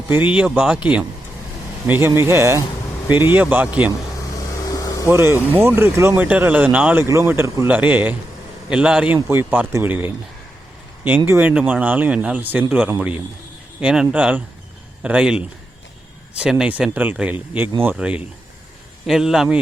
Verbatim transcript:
பெரிய பாக்கியம், மிக மிக பெரிய பாக்கியம். ஒரு மூன்று கிலோமீட்டர் அல்லது நாலு கிலோமீட்டருக்குள்ளாரே எல்லாரையும் போய் பார்த்து விடுவேன். எங்கு வேண்டுமானாலும் என்னால் சென்று வர முடியும். ஏனென்றால் ரயில், சென்னை சென்ட்ரல் ரயில், எக்மோர் ரயில் எல்லாமே